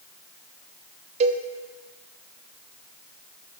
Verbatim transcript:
(no speech)